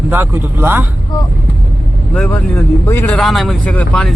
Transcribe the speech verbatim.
दाखवतो तुला. हो लय भरली नदी बघ इकडे रानामध्ये सगळं पाणी